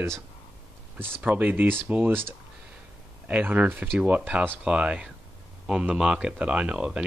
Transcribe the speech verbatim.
This is probably the smallest eight hundred fifty watt power supply on the market that I know of.